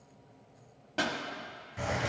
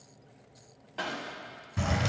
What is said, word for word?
(no speech)